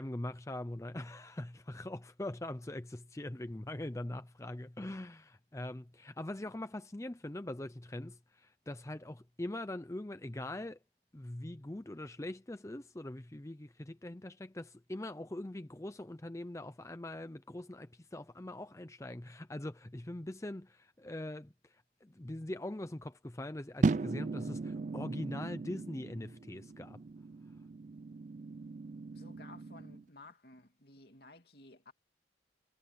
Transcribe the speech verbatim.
gemacht haben oder einfach aufgehört haben zu existieren wegen mangelnder Nachfrage. Ähm, aber was ich auch immer faszinierend finde bei solchen Trends, dass halt auch immer dann irgendwann, egal wie gut oder schlecht das ist oder wie viel wie viel Kritik dahinter steckt, dass immer auch irgendwie große Unternehmen da auf einmal mit großen I Ps da auf einmal auch einsteigen. Also ich bin ein bisschen, äh, mir sind die Augen aus dem Kopf gefallen, dass ich, als ich gesehen habe, dass es Original Disney N F Ts gab. Sogar von Marken wie Nike.